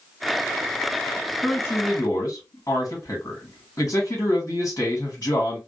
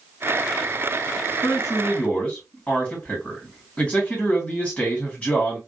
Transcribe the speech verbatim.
Currently yours, Arthur Pickering, executor of the estate of John